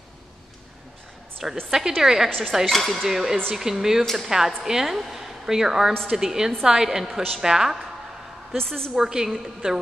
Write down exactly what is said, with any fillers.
Start. The secondary exercise you can do is you can move the pads in, bring your arms to the inside and push back. This is working the